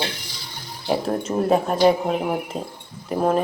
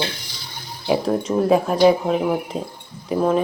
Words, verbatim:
এত চুল দেখা যায় ঘরের মধ্যে, তো মনে